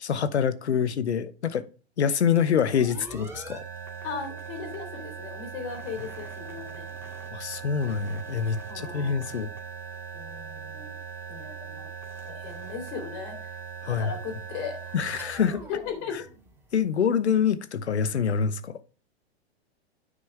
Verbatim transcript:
そう、働く日で、なんか休みの日は平日ってことですか？ああ、平日休みですね。お店が平日休みなので。あ、そうなんや。え、めっちゃ大変そう。うーん、ねえ、な大変ですよね。はい。働くって。え、ゴールデンウィークとかは休みあるんすか？